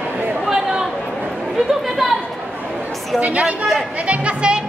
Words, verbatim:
Bueno, ¿y tú qué tal? Señorita, deténgase.